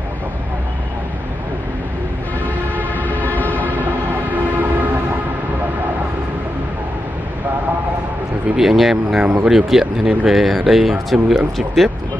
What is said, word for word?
Quý vị anh em nào mà có điều kiện thì nên về đây chiêm ngưỡng trực tiếp